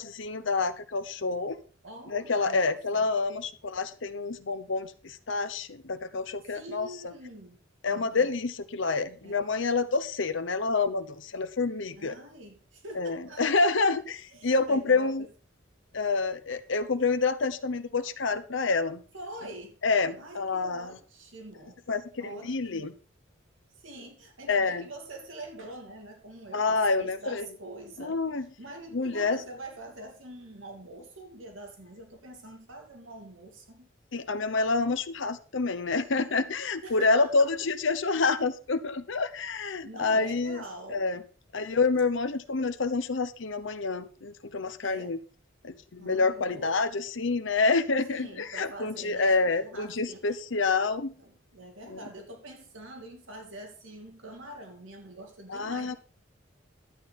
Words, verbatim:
chocolatezinho da Cacau Show, né? Que ela, é, que ela ama chocolate, tem uns bombons de pistache da Cacau Show que é, nossa, é uma delícia que lá é. Minha mãe, ela é doceira, né? Ela ama doce, ela é formiga. Ai. É. E eu comprei um, uh, eu comprei um hidratante também do Boticário para ela. Foi? É. Ai, ela, ótimo. Você conhece aquele ótimo. Lily? Sim, ainda é. que você se lembrou, né? Não é como eu. Ah, eu lembrei. Coisas. Ai, mas mulher, você vai fazer assim um almoço no Dia das Mães? Eu tô pensando em fazer um almoço. Sim, a minha mãe, ela ama churrasco também, né? Por ela, todo dia tinha churrasco. Não, aí, é, aí eu e meu irmão, a gente combinou de fazer um churrasquinho amanhã. A gente comprou umas carnes de melhor qualidade, assim, né? Sim, um dia, é, um dia especial. É verdade, eu tô pensando em fazer assim um camarão. Minha mãe gosta demais. Ah,